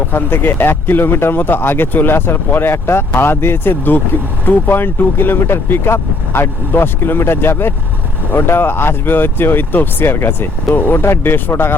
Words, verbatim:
ওখান থেকে এক কিলোমিটার মতো আগে চলে আসার পরে একটা ভাড়া দিয়েছে দু two point two kilometre pick up, আর দশ কিলোমিটার যাবে ওটা আসবে হচ্ছে ওই তপসিয়ার কাছে। তো ওটা দেড়শো টাকা